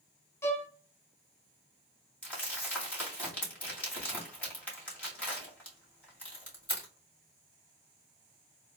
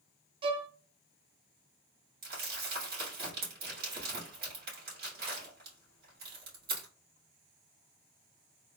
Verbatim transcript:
(no speech)